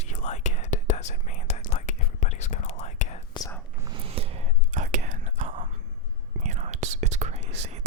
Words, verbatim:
you like it, it doesn't mean that like everybody's gonna like it. So again, um, you know, it's it's crazy